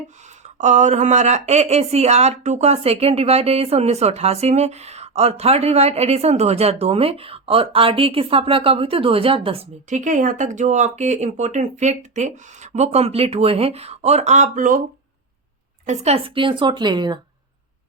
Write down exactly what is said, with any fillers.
और हमारा ए ए C R to का सेकेंड रिवाइड एडिशन उन्नीस सौ अट्ठासी में और थर्ड रिवाइड एडिशन दो हज़ार दो में और आर डी ए की स्थापना कब हुई थी दो हज़ार दस में। ठीक है, यहाँ तक जो आपके इम्पोर्टेंट फैक्ट थे वो कंप्लीट हुए हैं और आप लोग इसका स्क्रीनशॉट ले लेना।